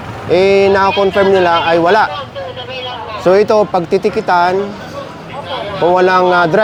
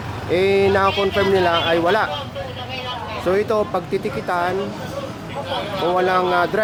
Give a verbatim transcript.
eh naka-confirm nila ay wala. So ito, pagtitikitan, kung walang uh, driver,